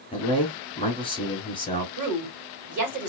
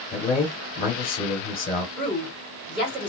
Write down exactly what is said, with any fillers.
At length, Michael seated himself. Rude. Yes, it is